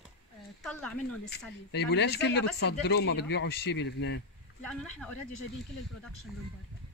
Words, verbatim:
طلع منهم السليف. طيب وليش كله بتصدروه ما بتبيعوا الشيء بلبنان؟ لانه نحن اوريدي جايبين كل البرودكشن من برا.